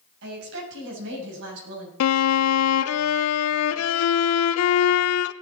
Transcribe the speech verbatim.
I expect he has made his last will and...